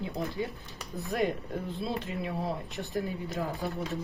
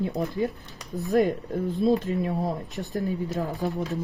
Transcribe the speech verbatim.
отвір, з внутрішнього частини відра заводимо